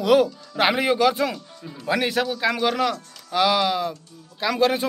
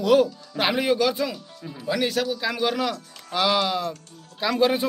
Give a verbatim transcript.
हो र हामीले यो गर्छौं भन्ने हिसाबको काम गर्न काम गर्नेछौं।